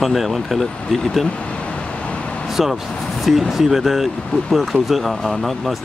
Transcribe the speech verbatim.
One there, one pellet eaten. Sort of see see whether you put, put it closer or uh, uh, not not